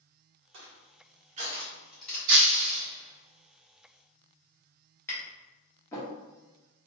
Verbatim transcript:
(no speech)